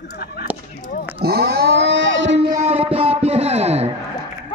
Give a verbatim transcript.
और